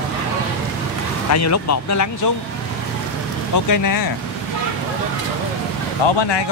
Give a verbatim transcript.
Tại nhiều lúc bột nó lắng xuống. Ok nè. Ủa bên này